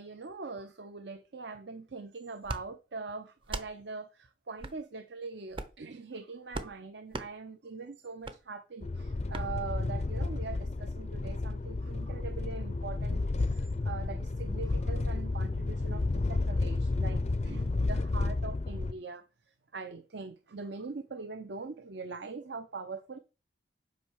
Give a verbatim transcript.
you know so lately I've been thinking about uh, like the point is literally hitting my mind, and I am even so much happy uh, that you know we are discussing today something incredibly important, uh, that is significance and contribution of Uttar Pradesh, like the heart of India. I think the many people even don't realize how powerful